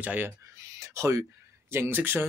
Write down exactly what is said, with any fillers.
仔啊，去認識相